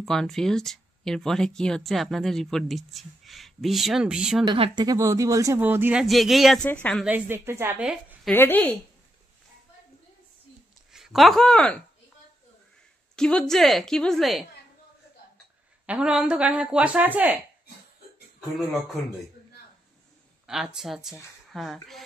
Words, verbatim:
Confused. এরপরে কি হচ্ছে আপনাদের রিপোর্ট দিচ্ছি। ভীষণ ভীষণ ঘর থেকে বৌদি বলছে বৌদিরা জেগেই আছে, সানরাইজ দেখতে যাবে। রেডি? কখন? কি বুঝছে? কি বুঝলে? এখনো অন্ধকার। হ্যাঁ, কুয়াশা আছে, কোনো লক্ষণ নেই। আচ্ছা আচ্ছা, হ্যাঁ।